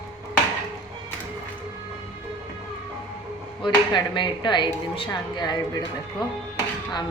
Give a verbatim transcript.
ಉರಿ ಕಡಿಮೆ ಇಟ್ಟು ಐದು ನಿಮಿಷ ಹಂಗೆ ಬಿಡಬೇಕು.